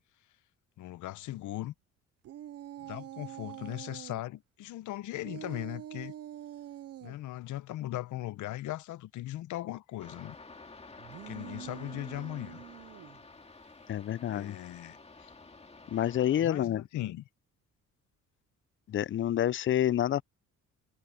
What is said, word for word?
num lugar seguro, dar o conforto necessário e juntar um dinheirinho também, né? Porque, né, não adianta mudar para um lugar e gastar tudo, tem que juntar alguma coisa, né? Porque ninguém sabe o dia de amanhã. É verdade. É, Mas aí, mas Alan, assim, de- não deve ser nada